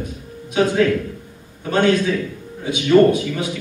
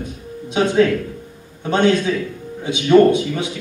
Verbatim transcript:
So it's there. The money is there. It's yours. You must